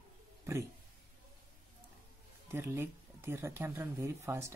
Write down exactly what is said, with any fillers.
prey. Their leg they can run very fast